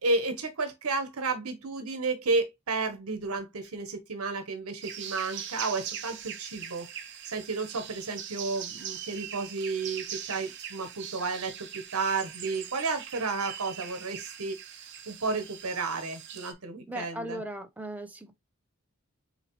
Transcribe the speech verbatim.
E e c'è qualche altra abitudine che perdi durante il fine settimana che invece ti manca o è soltanto il cibo? Senti, non so per esempio, mhmm, che riposi che c'hai insomma appunto vai a letto più tardi, quale altra cosa vorresti un po' recuperare durante il Beh, weekend? allora, ehm, sic